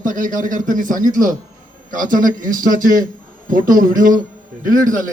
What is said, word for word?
काही कार्यकर्त्यांनी सांगितलं का अचानक इन्स्टाचे फोटो व्हिडिओ डिलीट झाले।